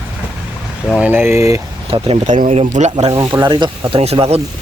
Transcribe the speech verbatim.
So ngayon ay tatanim pa tayo ng ilang pula. Maraming pula rito. Tatanim sa bakod.